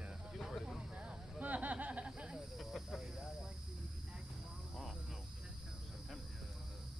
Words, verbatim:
Oh, no. September.